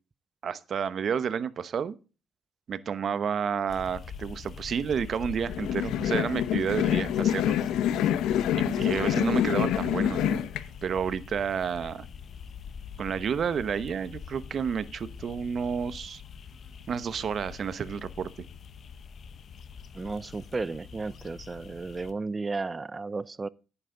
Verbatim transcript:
hasta mediados del año pasado, me tomaba, ¿qué te gusta? Pues sí, le dedicaba un día entero. O sea, era mi actividad del día, hacerlo. Y, y a veces no me quedaban tan buenos. Pero ahorita, con la ayuda de la I A, yo creo que me chuto unos, unas dos horas en hacer el reporte. No, súper, imagínate, o sea, de un día a dos horas.